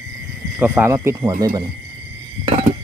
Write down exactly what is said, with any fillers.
ก็ฝามาปิดหัวเลยบ่นี่